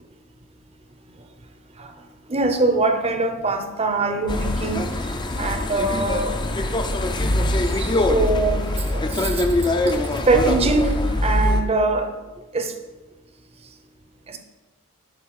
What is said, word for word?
Yeah, so what kind of pasta are you making? And E dico, uh, che costano cinque sei milioni so e trentamila euro alla fettuccine volta. and uh, is